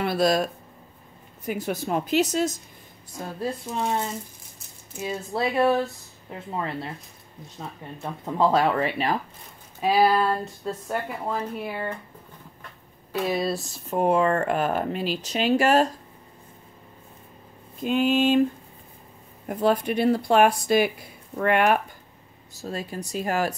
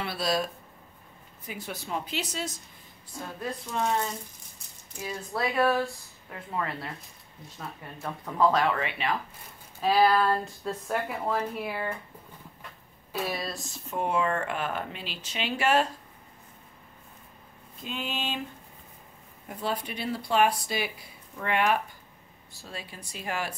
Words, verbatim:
some of the things with small pieces. So this one is Legos. There's more in there. I'm just not going to dump them all out right now. And the second one here is for a mini Jenga game. I've left it in the plastic wrap so they can see how it's